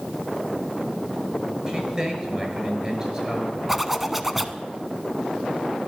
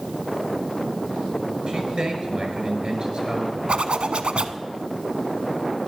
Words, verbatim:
She thanked my good intentions, however.